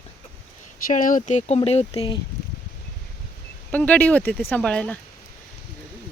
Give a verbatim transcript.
शेळ्या होते, कोंबडे होते, पण गडी होते ते सांभाळायला.